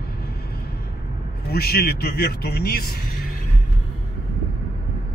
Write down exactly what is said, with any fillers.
в ущелье то вверх, то вниз.